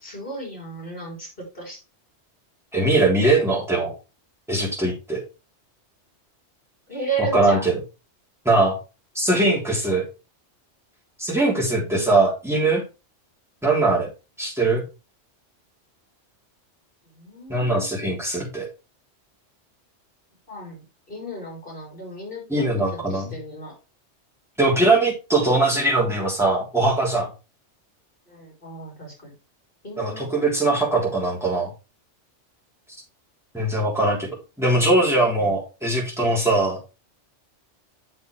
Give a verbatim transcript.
すごいやん、あんなん作ったし。え、ミイラ見れんのでも。エジプト行って。見れわるんじゃん。からんけど。なあ、スフィンクス。スフィンクスってさ、犬なんなんあれ知ってる？なんなんスフィンクスって。うん、犬なんかな、でも犬っぽい犬なんか形しな？てるな。でもピラミッドと同じ理論で言えばさ、お墓じゃん。うん、ああ、確かに。なんか犬、特別な墓とかなんかな。全然わからんけど。でもジョージアもエジプトもさ、